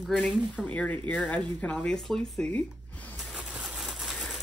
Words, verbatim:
Grinning from ear to ear, as you can obviously see.